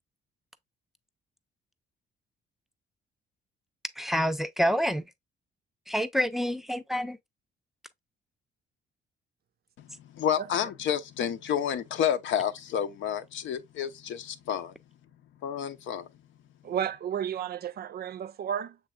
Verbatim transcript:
How's it going? Hey, Brittany. Hey, Len. Well, I'm just enjoying Clubhouse so much. It, it's just fun. Fun, fun. What, were you on a different room before?